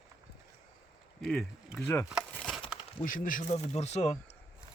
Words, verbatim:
İyi, güzel. Bu şimdi şurada bir dursun.